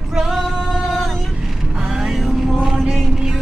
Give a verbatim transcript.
Run, I am warning you.